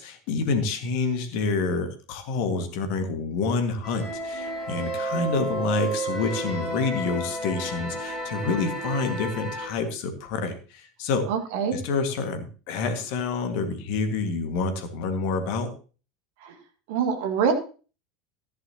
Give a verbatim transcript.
even change their calls during one hunt and kind of like switching radio stations to really find different types of prey. So, is Okay. there a certain bat sound or behavior you want to learn more about? Well, really.